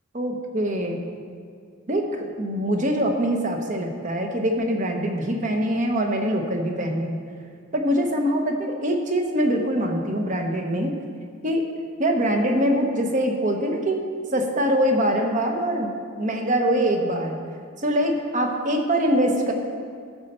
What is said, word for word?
Okay. देख, मुझे जो अपने हिसाब से लगता है कि देख, मैंने ब्रांडेड भी पहने हैं और मैंने लोकल भी पहने हैं, बट मुझे समहाउ पता है एक चीज़ मैं बिल्कुल मानती हूँ ब्रांडेड में, कि यार ब्रांडेड में वो जैसे एक बोलते हैं ना कि सस्ता रोए बारंबार और महंगा रोए एक बार। सो लाइक आप एक बार इन्वेस्ट कर